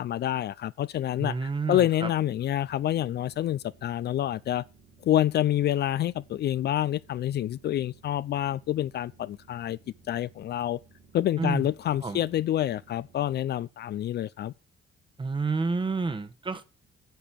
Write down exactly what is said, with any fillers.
มาได้อะครับเพราะฉะนั้นอืน่ะก็มเลยครับแนะนำอย่างเงี้ยครับว่าอย่างน้อยสักหนึ่งสัปดาห์เนาะเราอาจจะควรจะมีเวลาให้กับตัวเองบ้างได้ทำในสิ่งที่ตัวเองชอบบ้างเพื่อเป็นการผ่อนคลายจิตใจของเราเพื่อเป็นอืมการลดคครับผม วามเครียดได้ด้วยอะครับก็แนะนำตามนี้เลยครับ อืมก็